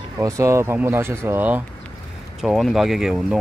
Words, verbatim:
어서 방문하셔서 좋은 가격에 운동